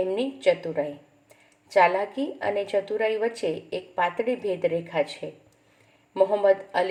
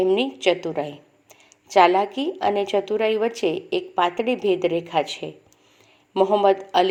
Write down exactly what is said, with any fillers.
એમની ચતુરાઈ. ચાલાકી અને ચતુરાઈ વચ્ચે એક પાતળી ભેદરેખા છે. મોહમ્મદ અલી